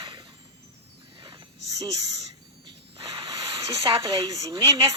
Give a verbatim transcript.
Sis. Sis sa trahi zi. Men, mes